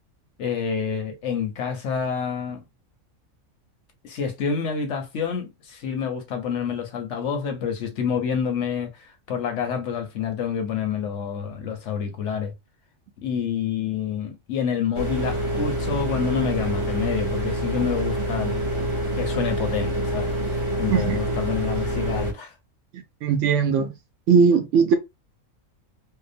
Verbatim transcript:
Eh, en casa, si estoy en mi habitación, sí me gusta ponerme los altavoces, pero si estoy moviéndome por la casa, pues al final tengo que ponerme lo- los auriculares. Y, y en el móvil la escucho cuando no me queda más remedio, porque sí que me gusta que suene potente, ¿sabes? Me gusta poner la música alta. Entiendo. ¿Y, y qué?